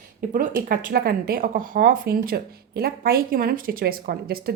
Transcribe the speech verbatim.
ఇప్పుడు ఈ ఖర్చుల కంటే ఒక హాఫ్ ఇంచ్ ఇలా పైకి మనం స్టిచ్ వేసుకోవాలి. జస్ట్